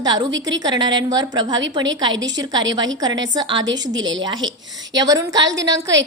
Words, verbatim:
दारू विक्री करणाऱ्यांवर प्रभावीपणे कायदेशीर कार्यवाही करण्याचे आदेश दिलेले आहे। यावरून काल दिनांक